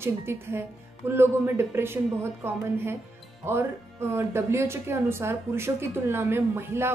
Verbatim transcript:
चिंतित है, उन लोगों में डिप्रेशन बहुत कॉमन है। और डब्ल्यू एच ओ के अनुसार पुरुषों की तुलना में महिला